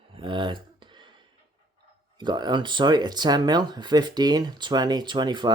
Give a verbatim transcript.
Uh, you got on sorry a ten mil, fifteen, twenty, twenty-five.